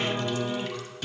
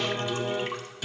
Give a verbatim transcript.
(no speech)